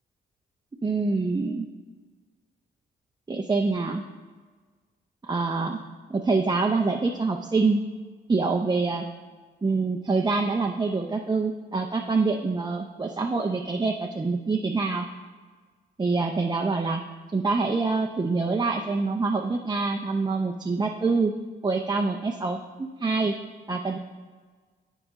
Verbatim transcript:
Ừm. Để xem nào. Ờ, một thầy giáo đang giải thích cho học sinh hiểu về, ờ, ừm, thời gian đã làm thay đổi các cơ à, các quan niệm, ờ, của xã hội về cái đẹp và chuẩn mực như thế nào. Thì, à, thầy giáo bảo là "Chúng ta hãy, ơ, thử nhớ lại xem Hoa hậu nước Nga năm, ơ, một chín ba tư, cô ấy cao một mét sáu hai và cân"